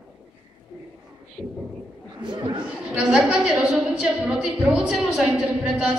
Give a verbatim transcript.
Na základe rozhodnutia proti prvú cenu za interpretáciu